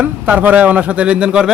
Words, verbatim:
তারপরে ওনার সাথে লেনদেন করবেন।